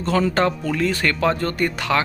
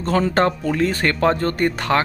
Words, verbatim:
ঘন্টা পুলিশ হেফাজতে থাক